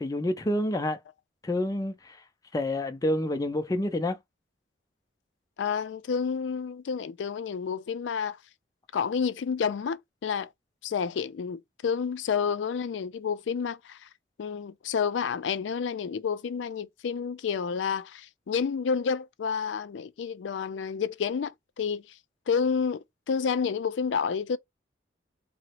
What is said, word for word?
Ví dụ như thường chẳng hạn, thường sẽ ấn tượng với những bộ phim như thế nào? À, thường thường ấn tượng với những bộ phim mà có cái nhịp phim chậm á là sẽ khiến thương sợ hơn là những cái bộ phim mà um, sợ và ám ảnh hơn là những cái bộ phim mà nhịp phim kiểu là nhanh dồn dập và mấy cái đoạn uh, giật gân á thì thương thương xem những cái bộ phim đó thì thương